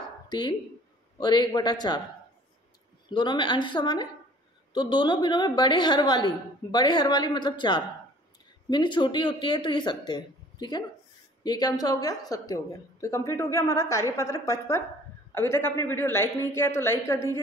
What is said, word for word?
तीन और एक बटा चार, दोनों में अंश समान है, तो दोनों भिन्नों में बड़े हर वाली, बड़े हर वाली मतलब चार, भिन्न छोटी होती है तो ये सत्य है, ठीक है ना। ये क्या आंसर हो गया, सत्य हो गया। तो कंप्लीट हो गया हमारा कार्यपत्र पचपन। अभी तक आपने वीडियो लाइक नहीं किया तो लाइक कर दीजिए।